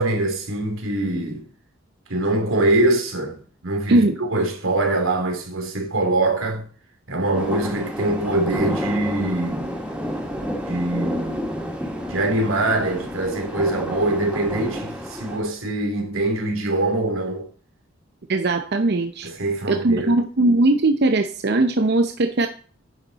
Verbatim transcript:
jovem assim que, que não conheça, não viveu a história lá, mas se você coloca, é uma música que tem o poder de, de, de animar, né? De trazer coisa boa, independente se você entende o idioma ou não. É Exatamente. sem Eu também fronteira. acho muito interessante a música que